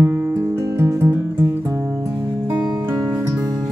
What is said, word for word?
(no speech)